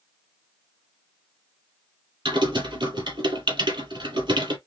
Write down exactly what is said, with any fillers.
(no speech)